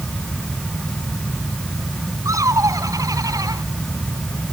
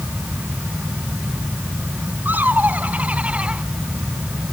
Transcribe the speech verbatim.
(no speech)